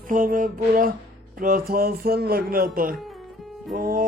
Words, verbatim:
समय पूरा प्रशासन लग जाता है।